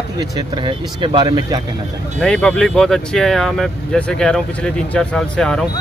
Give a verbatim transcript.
ये क्षेत्र है, इसके बारे में क्या कहना चाहेंगे? नहीं, पब्लिक बहुत अच्छी है यहाँ। मैं जैसे कह रहा हूँ पिछले तीन चार साल से आ रहा हूँ।